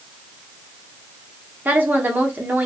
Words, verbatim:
That is one of the most annoying